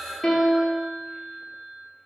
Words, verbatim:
(no speech)